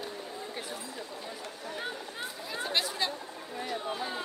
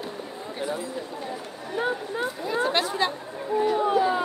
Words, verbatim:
Non, non, non. C'est pas celui-là.